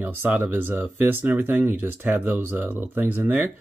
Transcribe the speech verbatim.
you know, side of his uh, fist and everything. He just had those uh, little things in there.